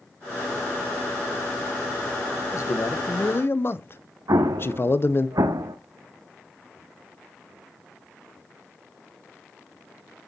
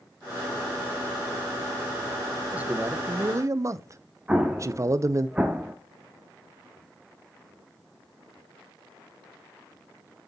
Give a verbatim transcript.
He's been at it for nearly a month. She followed them in.